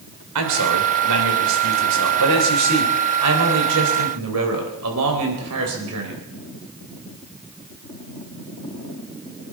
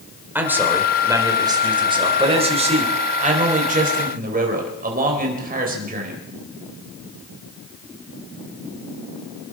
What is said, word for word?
I'm sorry, Lanyard excused himself, but as you see, I'm only just in from the railroad, a long and tiresome journey.